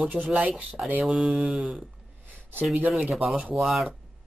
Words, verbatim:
muchos likes haré un servidor en el que podamos jugar